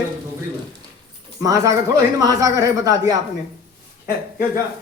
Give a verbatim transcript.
महासागर थोड़ा हिंद महासागर है, बता दिया आपने।